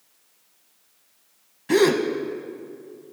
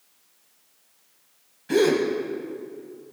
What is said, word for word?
(no speech)